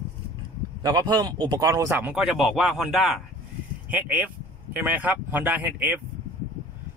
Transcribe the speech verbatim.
แล้วก็เพิ่มอุปกรณ์โทรศัพท์มันก็จะบอกว่า Honda เอช เอฟ ใช่ไหมครับ Honda เอช เอฟ